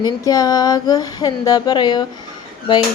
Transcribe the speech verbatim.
എനിക്കാകെ എന്താ പറയുക ഭയങ്കര